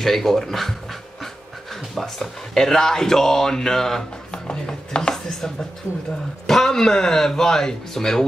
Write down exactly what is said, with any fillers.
C'hai corna. Basta. E Raidon. Che triste sta battuta. Pam! Vai. Questo me lo